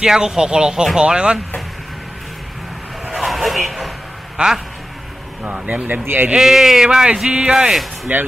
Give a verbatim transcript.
試下個河河落河河你講。哦，呢邊。嚇？哦，兩兩啲 A D。誒，咪係知嘅。兩。